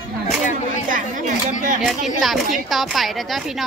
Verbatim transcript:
เดี๋ยวติดตามคลิปต่อไปนะจ๊ะพี่น้อง